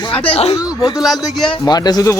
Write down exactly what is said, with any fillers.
মাঠে শুধু বোতল আনতে গিয়ে মাঠে শুধু